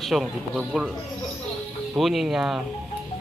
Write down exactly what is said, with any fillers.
langsung dipukul-pukul bunyinya